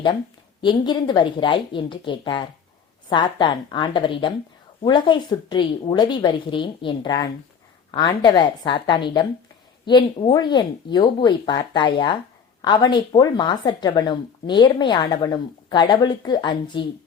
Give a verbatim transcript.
இடம் எங்கிருந்து வருகிறாய் என்று கேட்டார். சாத்தான் ஆண்டவரிடம் உலகை சுற்றி உலவி வருகிறேன் என்றான். ஆண்டவர் சாத்தானிடம், என் ஊழியன் யோபுவை பார்த்தாயா? அவனைப் போல் மாசற்றவனும் நேர்மையானவனும் கடவுளுக்கு அஞ்சி